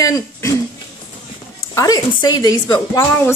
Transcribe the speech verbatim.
And I didn't see these, but while I was